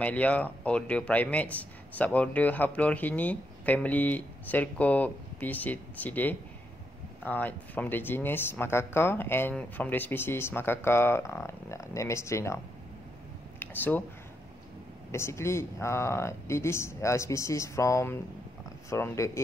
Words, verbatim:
Mammalia, order Primates, suborder Haplorhini, family Cercopithecidae, uh, from the genus Macaca, and from the species Macaca uh, nemestrina. So basically uh, this uh, species from from the